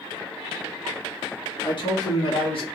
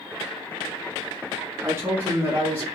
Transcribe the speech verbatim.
I told him that I was